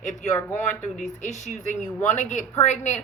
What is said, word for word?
if you're going through these issues and you want to get pregnant,